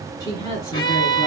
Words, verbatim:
She had some very